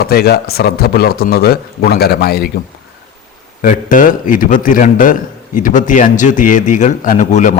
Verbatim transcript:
പ്രത്യേക ശ്രദ്ധ പുലർത്തുന്നത് ഗുണകരമായിരിക്കും. എട്ട്, ഇരുപത്തിരണ്ട്, ഇരുപത്തി അഞ്ച് തീയതികൾ അനുകൂലമാണ്.